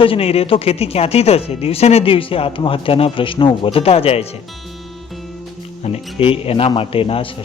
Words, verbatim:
જ નહીં રહે તો ખેતી ક્યાંથી થશે? દિવસે ને દિવસે આત્મહત્યાના પ્રશ્નો વધતા જાય છે અને એ એના માટેના